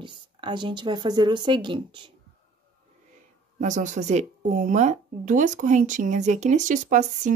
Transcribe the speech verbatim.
a gente vai fazer o seguinte. Nós vamos fazer uma, duas correntinhas, e aqui neste espacinho